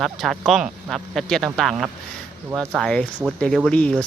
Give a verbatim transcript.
ครับชาร์จกล้องนะครับแกดเจ็ตต่างๆครับหรือว่าสายฟู้ดเดลิเวอรี่หรือ